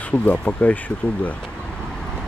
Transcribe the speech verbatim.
Сюда, пока еще туда.